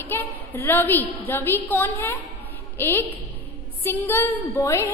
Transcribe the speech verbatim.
ठीक है। रवि, रवि कौन है? एक सिंगल बॉय